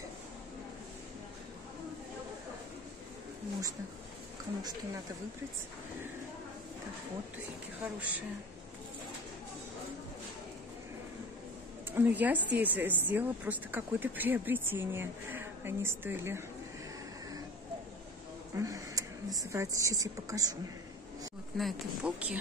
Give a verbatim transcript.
Можно, кому что надо выбрать. Так, вот туфельки хорошие. Но я здесь сделала просто какое-то приобретение. Они стоили... Называется, сейчас я покажу. Вот на этой полке